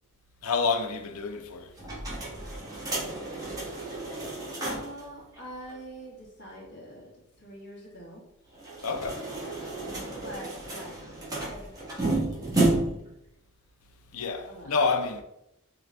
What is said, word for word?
How long have you been doing it for? Well, I decided three years ago. Okay. But, yeah. No, I mean,